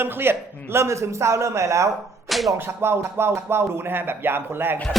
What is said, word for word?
เริ่มเครียดเริ่มจะซึมเศร้าเริ่มอะไรแล้วให้ลองชักว่าวชักว่าวชักว่าวดูนะฮะแบบยามคนแรกนะครับ